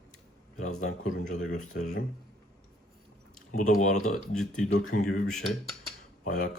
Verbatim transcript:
Birazdan kurunca da gösteririm. Bu da bu arada ciddi döküm gibi bir şey. Bayağı